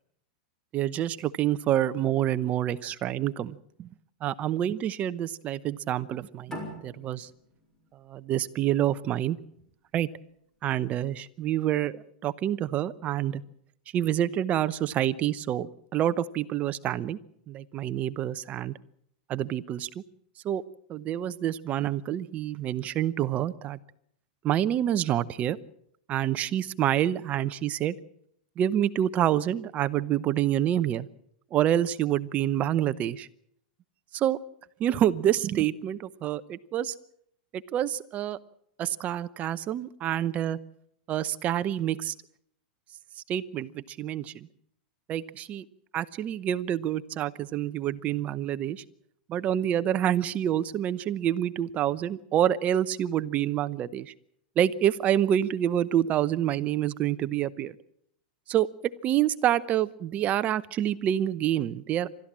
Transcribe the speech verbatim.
They are just looking for more and more extra income. Uh, I'm going to share this life example of mine. There was uh, this P L O of mine, right? And uh, sh- we were talking to her, and she visited our society. So a lot of people were standing, like my neighbors and other people's too. So uh, there was this one uncle. He mentioned to her that my name is not here, and she smiled and she said, "Give me two thousand, I would be putting your name here, or else you would be in Bangladesh." So, you know, this statement of her, it was, it was a, a sarcasm and a, a scary mixed statement which she mentioned. Like she actually gave the good sarcasm, you would be in Bangladesh. But on the other hand, she also mentioned, give me two thousand or else you would be in Bangladesh. Like if I am going to give her two thousand, my name is going to be appeared. So it means that uh, they are actually playing a game. They are